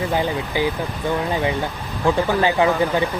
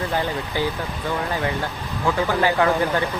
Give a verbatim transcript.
जायला भेटतं, इथं जवळ नाही भेटला. फोटो पण नाही काढू देत तरी पण